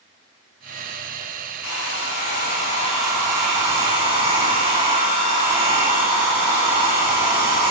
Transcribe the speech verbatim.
(no speech)